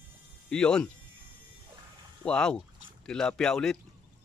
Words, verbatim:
Iyon. Wow, tilapia ulit.